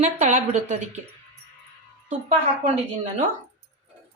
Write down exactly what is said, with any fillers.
ತಳ ಬಿಡುತ್ತೆ. ಅದಕ್ಕೆ ತುಪ್ಪ ಹಾಕ್ಕೊಂಡಿದ್ದೀನಿ ನಾನು.